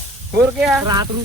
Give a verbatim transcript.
ਹੋਰ ਕੀ ਆ ਰਾਤ ਨੂੰ